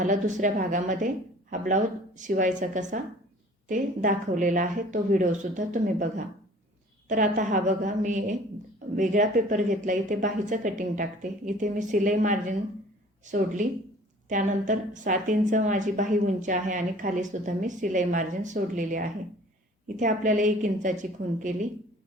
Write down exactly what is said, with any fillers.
मला दुसऱ्या भागामध्ये हा ब्लाऊज शिवायचा कसा ते दाखवलेला आहे, तो व्हिडिओसुद्धा तुम्ही बघा. तर आता हा बघा, मी एक वेगळा पेपर घेतला, इथे बाहीचं कटिंग टाकते. इथे मी सिलाई मार्जिन सोडली, त्यानंतर सात इंच माझी बाही उंची आहे आणि खालीसुद्धा मी सिलाई मार्जिन सोडलेली आहे. इथे आपल्याला एक इंचाची खूण केली